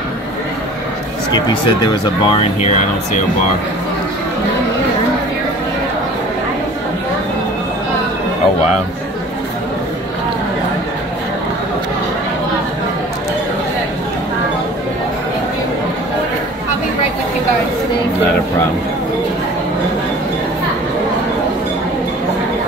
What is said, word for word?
Skippy said there was a bar in here. I don't see a bar. Oh wow. I'll be right with you guys today. Not a problem.